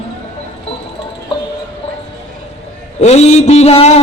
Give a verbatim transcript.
এই বিরাট